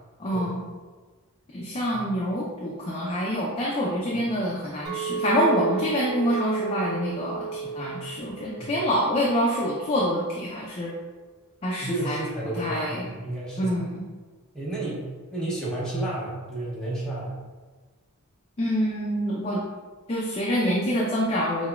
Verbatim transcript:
嗯，像牛肚可能还有，但是我觉得这边的很难吃。反正我们这边中国超市卖的那个挺难吃，我觉得特别老，我也不知道是我做的问题还是它食材就是食材的不太，问题吧，应该食材。嗯。诶，那你那你喜欢吃辣吗？就是你能吃辣吗？嗯，我就随着年纪的增长，我